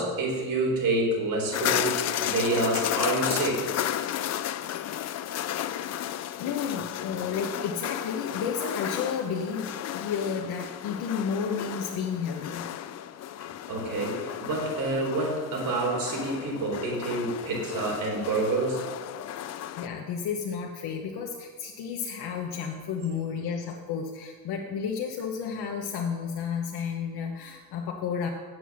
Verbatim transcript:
If you take less food, they ask, are you sick? No, no, uh, like exactly. There's a cultural belief here that eating more means being healthy. Okay, but uh, what about city people eating pizza and burgers? Yeah, this is not fair because cities have junk food more, yes, of course, but villages also have samosas and uh, uh, pakoda